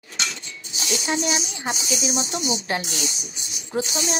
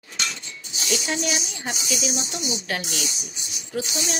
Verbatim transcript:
এখানে আমি হাফ কেজির মতো মুগ ডাল নিয়েছি। প্রথমে